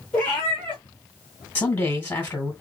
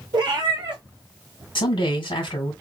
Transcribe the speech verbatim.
Some days after